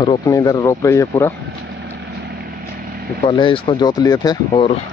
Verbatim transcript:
रोपनी इधर रोप रही है पूरा। पहले इसको जोत लिए थे और